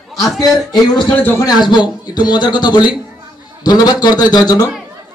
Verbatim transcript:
আজকের এই অনুষ্ঠানে যখন আসবো একটু মজার কথা বলি। ধন্যবাদ কর্তাদের দেওয়ার জন্য।